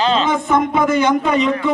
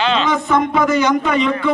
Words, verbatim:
సంపద ఎంత ఎక్కువ